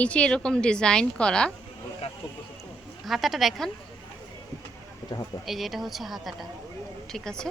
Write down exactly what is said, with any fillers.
নিচে এরকম ডিজাইন করা। হাতাটা দেখান, এই যে এটা হচ্ছে হাতাটা, ঠিক আছে।